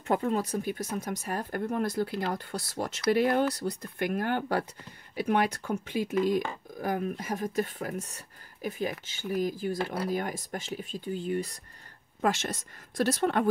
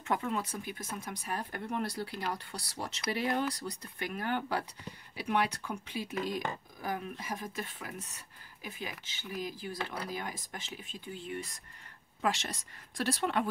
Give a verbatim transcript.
problem what some people sometimes have. Everyone is looking out for swatch videos with the finger, but it might completely um, have a difference if you actually use it on the eye, especially if you do use brushes. So this one I would